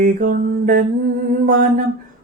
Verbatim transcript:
കൊണ്ടൻ മനം